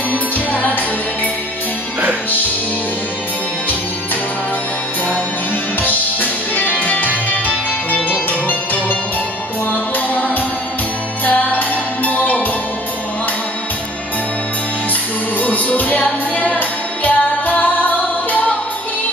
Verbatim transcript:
思念。